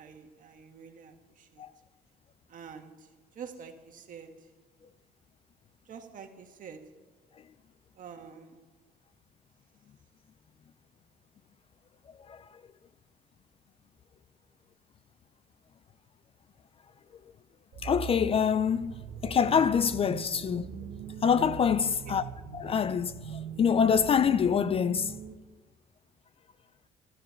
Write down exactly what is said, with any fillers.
I, I really appreciate. And just like you said, just like you said, um, Okay, um, I can add this word too. Another point I add is, you know, understanding the audience.